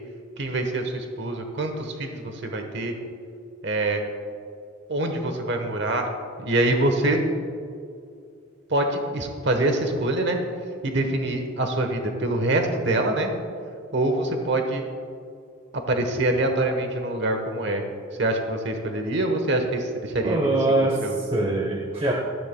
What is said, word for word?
quem vai ser a sua esposa, quantos filhos você vai ter, é, onde você vai morar, e aí você pode fazer essa escolha, né, e definir a sua vida pelo resto dela, né, ou você pode aparecer aleatoriamente num lugar como é. Você acha que você escolheria ou você acha que você deixaria? Ah, sei.